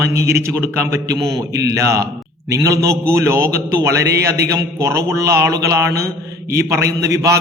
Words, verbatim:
അംഗീകരിച്ചു കൊടുക്കാൻ പറ്റുമോ? ഇല്ല. നിങ്ങൾ നോക്കൂ, ലോകത്ത് വളരെയധികം കുറവുള്ള ആളുകളാണ് ഈ പറയുന്ന വിഭാഗം.